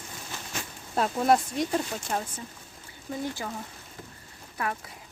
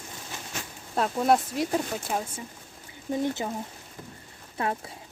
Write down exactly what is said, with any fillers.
Так, у нас вітер почався. Ну нічого. Так,